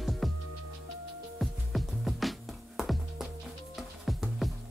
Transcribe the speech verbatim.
(no speech)